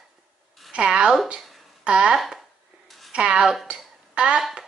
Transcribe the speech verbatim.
out, up, out, up.